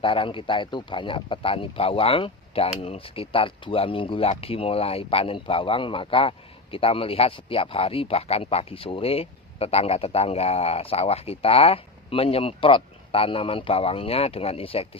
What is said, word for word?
Sekitaran kita itu banyak petani bawang dan sekitar dua minggu lagi mulai panen bawang, maka kita melihat setiap hari bahkan pagi sore tetangga-tetangga sawah kita menyemprot tanaman bawangnya dengan insektisida